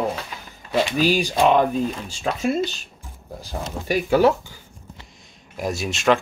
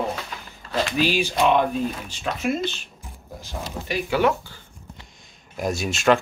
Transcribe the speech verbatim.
But these are the instructions. Let's have a take a look. There's the instructions.